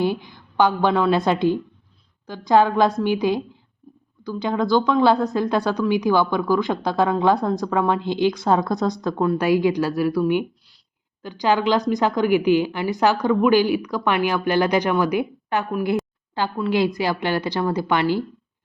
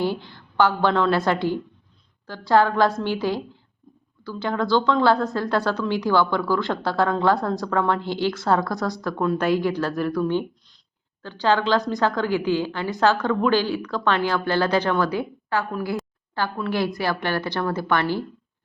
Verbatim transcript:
पाक बनवण्यासाठी. तर चार ग्लास मी इथे, तुमच्याकडे जो पण ग्लास असेल त्याचा तुम्ही इथे वापर करू शकता, कारण ग्लासांचं प्रमाण हे एकसारखंच असतं कोणताही घेतला जरी तुम्ही. तर चार ग्लास मी साखर घेते आणि साखर बुडेल इतकं पाणी आपल्याला त्याच्यामध्ये टाकून घ्याय टाकून घ्यायचे आपल्याला त्याच्यामध्ये पाणी.